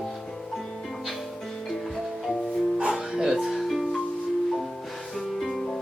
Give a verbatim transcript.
Evet.